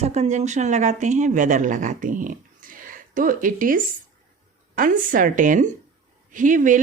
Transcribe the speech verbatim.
था कंजंक्शन लगाते हैं, वेदर लगाते हैं। तो it is uncertain he will